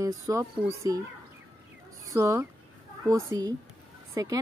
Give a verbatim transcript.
स्वपोषी स्वपोषी second